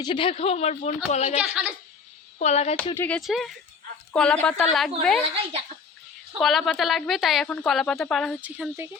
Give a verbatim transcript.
এই দেখো আমার বোন কলা গাছ কলা গাছে উঠে গেছে। কলা পাতা লাগবে, কলা পাতা লাগবে, তাই এখন কলা পাতা পাড়া হচ্ছে এখান থেকে।